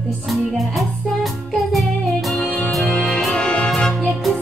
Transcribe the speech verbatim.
私が朝風に